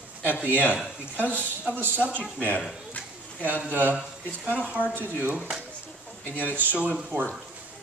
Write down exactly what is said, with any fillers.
at the end because of the subject matter. And uh, it's kind of hard to do, and yet it's so important.